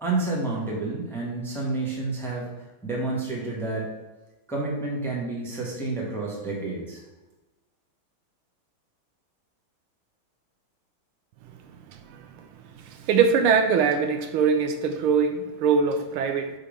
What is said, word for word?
unsurmountable, and some nations have demonstrated that commitment can be sustained across decades. A different angle I have been exploring is the growing role of private